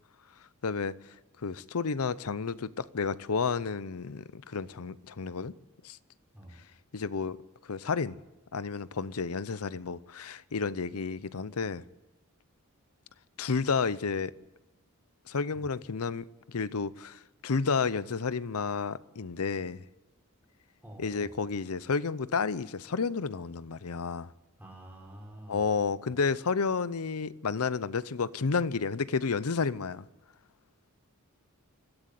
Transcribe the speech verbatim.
그다음에 그 스토리나 장르도 딱 내가 좋아하는 그런 장, 장르거든. 어, 이제 뭐 그 살인 아니면 범죄, 연쇄살인 뭐 이런 얘기이기도 한데 둘 다 이제 설경구랑 김남길도 둘 다 연쇄살인마인데 어, 이제 어. 거기 이제 설경구 딸이 이제 설현으로 나온단 말이야. 아, 어, 근데 설현이 만나는 남자친구가 김남길이야. 근데 걔도 연쇄살인마야.